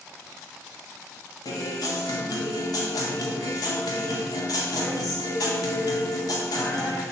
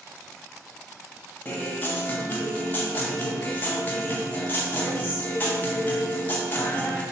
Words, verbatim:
(no speech)